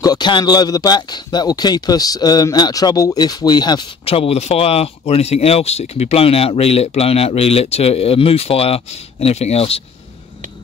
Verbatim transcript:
Got a candle over the back. That will keep us um, out of trouble if we have trouble with a fire or anything else. It can be blown out, relit, blown out, relit to uh, move fire and everything else.